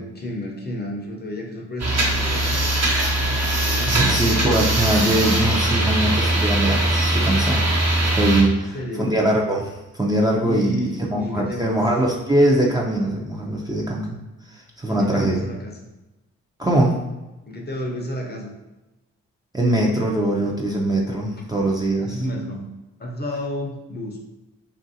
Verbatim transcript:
Kim, Kim, I'm sure to jak to prezent. Kurangnya dia masih hanya kesekian descansa. Estoy fue largo, fue un día largo y se me, se me mojaron los pies de camino, se me mojaron los pies de camino. Eso fue una tragedia. ¿Cómo? ¿En qué te volvés a la casa? En metro, yo, yo utilizo el metro todos los días. ¿Metro? ¿Has usado bus?